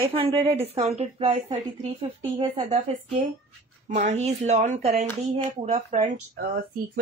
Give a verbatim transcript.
Five hundred है, discounted price thirty three fifty है। सदफ इसके माहीज लॉन करंडी है, पूरा फ्रंट सीक्वेंस